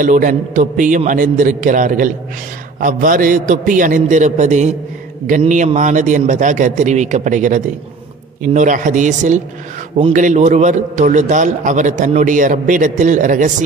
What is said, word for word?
தொப்பியும் அணிந்திருக்கிறார்கள். அவ்வாறு தொப்பி அணிந்திருப்பது கண்ணியமானது என்பதாக தெரிவிக்கப்படுகிறது. இன்னொரு ஹதீஸில், உங்களில் ஒருவர் தொழுதால் அவர் தன்னுடைய ரப்பிடத்தில் இரகசிய